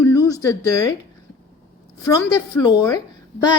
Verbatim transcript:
to lose the dirt from the floor by